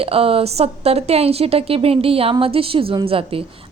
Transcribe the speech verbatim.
सत्तर ते ऐंशी टक्के भेंडी यामध्ये शिजून जाते.